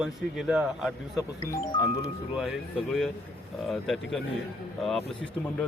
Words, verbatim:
गेल्या आठ दिवसापासून आंदोलन सुरू आहे. सगळे त्या ठिकाणी आपलं शिष्टमंडळ